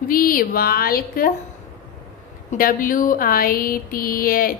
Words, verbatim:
V, walk, W I T H,